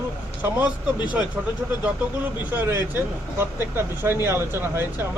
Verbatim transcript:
সমস্ত বিষয় ছোট ছোট যতগুলো বিষয় রয়েছে প্রত্যেকটা বিষয় নিয়ে আলোচনা হয়েছে।